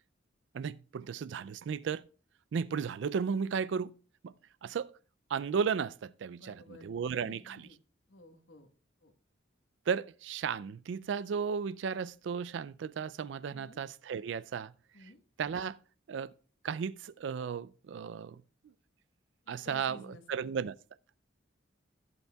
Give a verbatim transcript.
नाही, पण तसं झालंच नाही तर? नाही, पण झालं तर मग मी काय करू? मग असं आंदोलनं असतात त्या विचारांमध्ये बरोबर. वर आणि खाली. हं. हो, हो, हो. तर शांतीचा जो विचार असतो, शांतता, हं. समाधानाचा, स्थैर्याचा, हं. त्याला अ, काहीच अ, अ, असा बेसिस नसतो. तरंग नसतात.